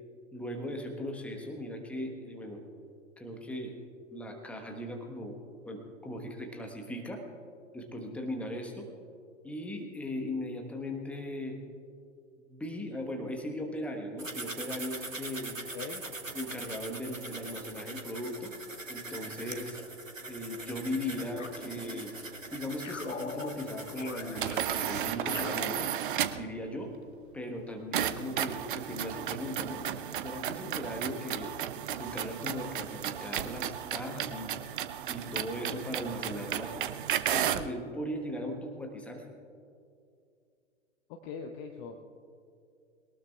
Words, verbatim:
Luego de ese proceso, mira que, eh, bueno, creo que la caja llega como, bueno, como que se clasifica después de terminar esto y eh, inmediatamente vi, ah, bueno, ahí sí vi operarios, ¿no? Vi operarios que eh, encargados del, del almacenaje del producto. Entonces, eh, yo diría que, digamos que está automatizada como la diría yo, pero también como que se tiene la pregunta, ¿no? No es un operario que se encarga como de clasificar las cajas y, y todo eso para almacenarlas. También podría llegar a automatizarse. Ok, ok, so